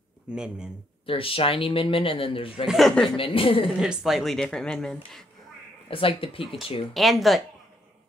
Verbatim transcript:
Min Min. There's shiny Min Min, and then there's regular Min Min. There's slightly different Min Min. It's like the Pikachu. And the